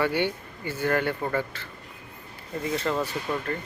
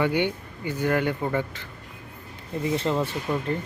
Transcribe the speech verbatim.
আগে ইসরায়েলের প্রোডাক্ট, এদিকে সব আছে কোল্ড ড্রিঙ্ক।